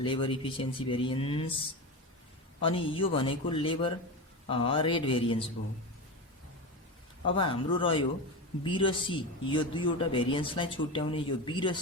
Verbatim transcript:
Labour efficiency variance अनि यो भनेको लेबर रेट भेरिएन्स भयो। अब हाम्रो रह्यो बी र सी, यो दुईवटा भेरिएन्सलाई छुट्याउने, यो बी र